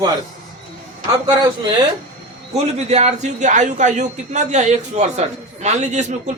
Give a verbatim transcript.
वर्ष। अब करें उसमें कुल विद्यार्थियों की आयु का योग कितना दिया, एक सौ अड़सठ। मान लीजिए इसमें कुल